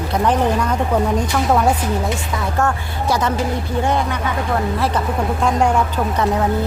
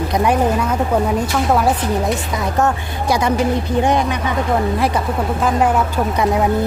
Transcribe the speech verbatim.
กันได้เลยนะคะทุกคนวันนี้ช่องตะวันและสิงห์ไลฟ์สไตล์ก็จะทำเป็น อี พี แรกนะคะทุกคนให้กับทุกคนทุกท่านได้รับชมกันในวันนี้